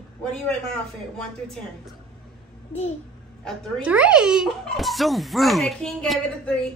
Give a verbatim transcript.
What do you rate my outfit? One through ten. D. A three? Three? So rude. Okay, King gave it a three.